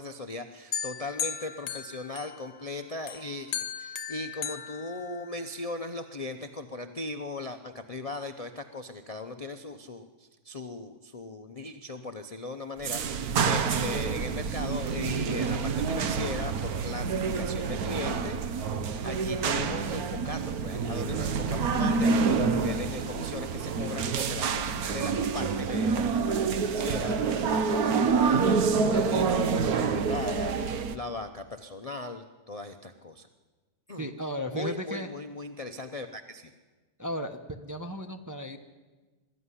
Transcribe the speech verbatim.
asesoría totalmente profesional, completa y, y como tú mencionas, los clientes corporativos, la banca privada y todas estas cosas, que cada uno tiene su, su, su, su nicho, por decirlo de una manera, este, en el mercado y en la parte financiera, por clasificación de clientes, allí tenemos que enfocarnos, pues, a donde nos enfocamos más de los niveles de comisiones que se cobran de la, de la parte de la banca personal, todas estas cosas. Sí, ahora, fíjate muy, que... Muy, muy, muy interesante, de verdad que sí. Ahora, ya más o menos para ir